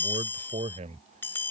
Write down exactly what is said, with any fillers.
moored before him.